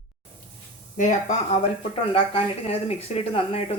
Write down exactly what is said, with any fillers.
ദേ അപ്പം അവൽപ്പുട്ട് ഉണ്ടാക്കാനായിട്ട് ഞാനത് മിക്സിയിലിട്ട് നന്നായിട്ട്